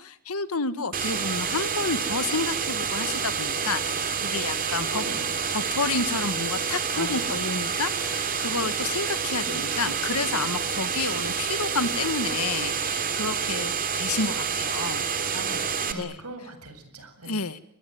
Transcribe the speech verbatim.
행동도 어떻게 보면 한 번 더 생각해 보고 하시다 보니까 이게 약간 버 버퍼링처럼 뭔가 탁 한 번 걸리니까 그거를 또 생각해야 되니까 그래서 아마 거기에 오는 피로감 때문에 그렇게 되신 것 같아요. 네. 그런 것 같아요 진짜. 네. 예.